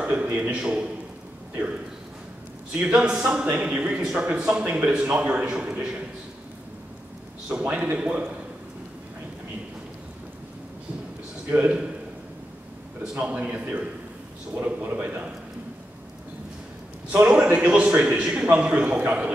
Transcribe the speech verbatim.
the initial theories. So you've done something, and you reconstructed something, but it's not your initial conditions. So why did it work? Right? I mean, this is good, but it's not linear theory. So what have, what have I done? So in order to illustrate this, you can run through the whole calculation.